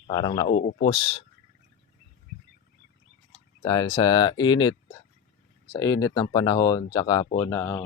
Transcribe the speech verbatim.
Parang nauupos. Dahil sa init, sa init ng panahon, tsaka po ng